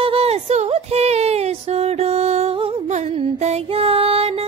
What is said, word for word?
వసుధేసుడు మందయాన